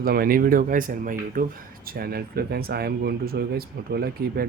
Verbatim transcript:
The many video guys in my YouTube channel. Friends, I am going to show you guys Motorola keypad